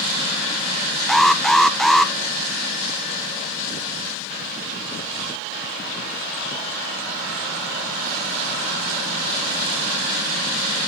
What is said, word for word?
(no speech)